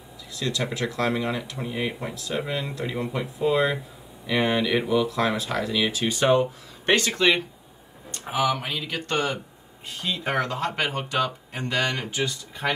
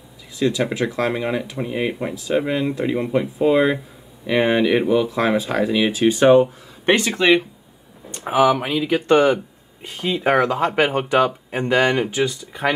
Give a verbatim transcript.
You can see the temperature climbing on it, twenty-eight point seven, thirty-one point four, and it will climb as high as I need it to. So basically, um, I need to get the heat or the hotbed hooked up and then just kind of